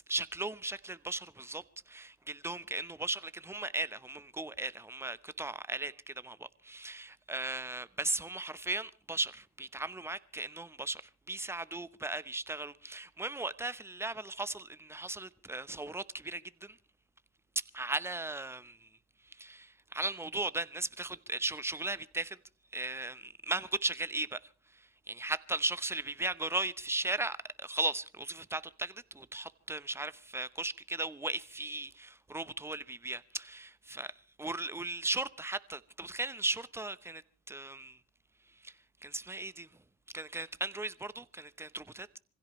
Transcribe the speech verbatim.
شكلهم شكل البشر بالظبط، جلدهم كأنه بشر، لكن هم آلة، هم من جوه آلة، هم قطع آلات كده مع بعض. آه بس هم حرفيا بشر بيتعاملوا معاك كأنهم بشر، بيساعدوك بقى، بيشتغلوا. المهم وقتها في اللعبة اللي حصل ان حصلت آه ثورات كبيرة جدا على على الموضوع ده. الناس بتاخد شغلها بيتاخد آه مهما كنت شغال ايه بقى. يعني حتى الشخص اللي بيبيع جرايد في الشارع خلاص الوظيفة بتاعته اتاخدت وتحط مش عارف كشك كده وواقف فيه روبوت هو اللي بيبيع. ف والشرطة حتى، انت متخيل ان الشرطة كانت كان اسمها ايه دي، كانت كانت اندرويد برضو، كانت كانت روبوتات.